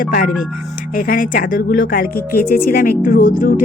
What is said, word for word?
পারবে। এখানে চাদরগুলো কালকে কেচেছিলাম, একটু রোদ্র উঠে